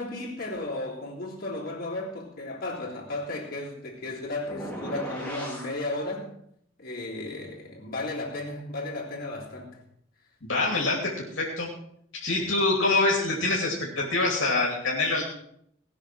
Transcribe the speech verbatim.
vi, pero con gusto lo vuelvo a ver porque aparte, aparte de, que es, de que es gratis, dura como media hora, eh, vale la pena, vale la pena bastante. Va, me late, perfecto. Sí, ¿tú cómo ves? ¿Le tienes expectativas al Canelo?